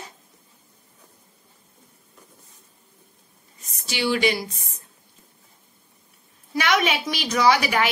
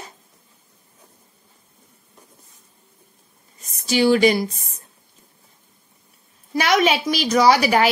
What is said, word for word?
students. Now let me draw the diagram.